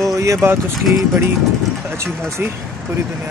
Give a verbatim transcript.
तो ये बात उसकी बड़ी अच्छी खासी पूरी दुनिया